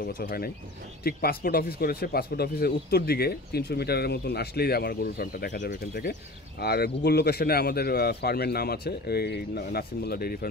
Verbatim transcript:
বছর হয় নাই। ঠিক পাসপোর্ট অফিস করেছে, পাসপোর্ট অফিসের উত্তর দিকে তিনশো মিটারের মতন আসলেই আমার গরুর ফার্মটা দেখা যাবে এখান থেকে। আর গুগল লোকেশনে আমাদের ফার্মের নাম আছে, এই নাসিম মোল্লা ডেইরি ফার্ম।